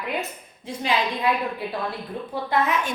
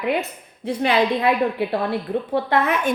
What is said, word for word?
जिसमें एल्डिहाइड और ketonic group होता है।